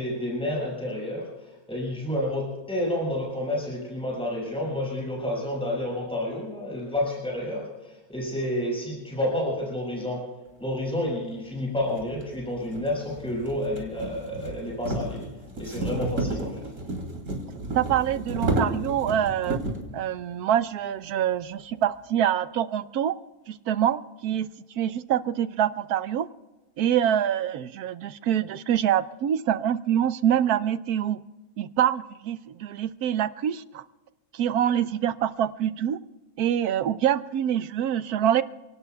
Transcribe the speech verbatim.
des mers intérieures. Il joue un rôle énorme dans le commerce et le climat de la région. Moi, j'ai eu l'occasion d'aller en Ontario, le lac supérieur. Et c'est, si tu ne vas pas en fait l'horizon, l'horizon il, il finit pas en direct, tu es dans une mer, sauf que l'eau, elle n'est pas salée. Et c'est vraiment fascinant. Tu as parlé de l'Ontario. Euh, euh, moi, je, je, je suis partie à Toronto, justement, qui est situé juste à côté du lac Ontario. Et euh, je, de ce que, de ce que j'ai appris, ça influence même la météo. Il parle de l'effet lacustre qui rend les hivers parfois plus doux et, euh, ou bien plus neigeux selon les